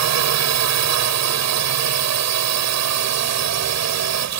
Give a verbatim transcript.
(no speech)